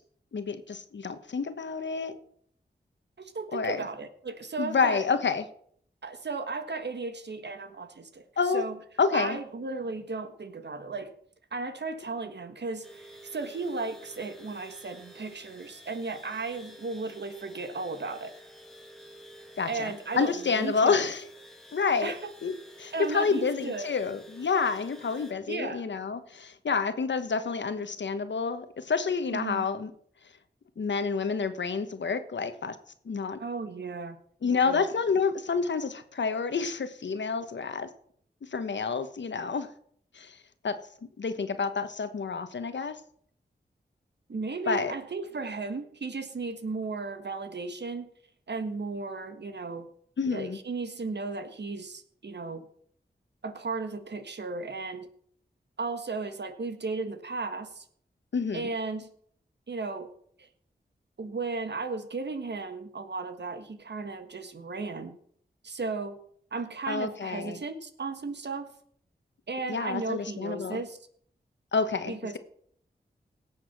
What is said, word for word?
Maybe it just you don't think about it? I just don't think Or about it. Like, so I've got Right, okay. uh, so I've got A-D-H-D and I'm autistic. Oh, So I okay. literally don't think about it. Like, and I tried telling him because so he likes it when I send him pictures, and yet I will literally forget all about it. Gotcha. And I don't mean Understandable. to. Right. Y You're I'm not probably used busy to it. too. Yeah, and you're probably busy, Yeah. you know? Yeah, I think that's definitely understandable, especially, you know, Mhm. how men and women, their brains work, like, that's not Oh, yeah. you know, Yeah. that's not norm sometimes a t priority for females, whereas for males, you know, that's they think about that stuff more often, I guess. Maybe. I But think for him, he just needs more validation and more, you know, like, Mhm. he needs to know that he's, you know, a part of the picture, and also it's like we've dated in the past, Mhm. and, you know, when I was giving him a lot of that, he kind of just ran. So, I'm kind of Okay. hesitant on some stuff, and I Yeah, that's know he knows understandable. this Okay. because